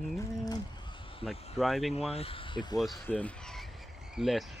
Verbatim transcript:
Yeah, like driving wise, it was um, less